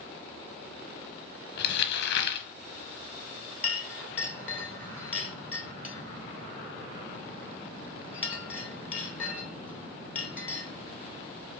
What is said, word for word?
(no speech)